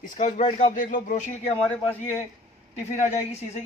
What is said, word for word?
स्काउच bright का आप देख लो, ब्रोशील के हमारे पास ये टिफिन आ जाएगी शीशे की।